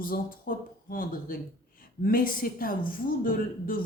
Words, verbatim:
vous entreprendrez. Mais c'est à vous de, de